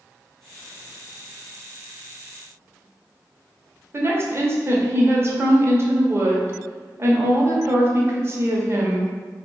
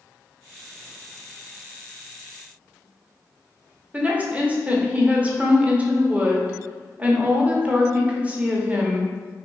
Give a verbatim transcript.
The next instant he had sprung into the wood, and all that Dorothy could see of him